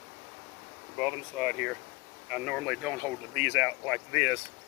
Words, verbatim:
the bottom side here. I normally don't hold the bees out like this